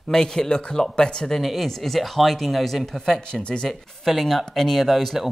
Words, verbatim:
make it look a lot better than it is? Is it hiding those imperfections? Is it filling up any of those little